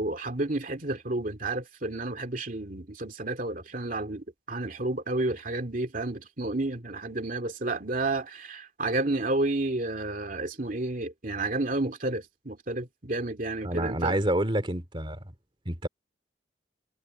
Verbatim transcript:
وحببني في حتة الحروب. انت عارف ان انا ما بحبش المسلسلات او الافلام اللي عن عن الحروب قوي والحاجات دي، فاهم؟ بتخنقني يعني لحد ما، بس لا ده عجبني قوي. آه اسمه ايه يعني، عجبني قوي، مختلف مختلف جامد يعني وكده. انا انا انت عايز اقول لك، انت انت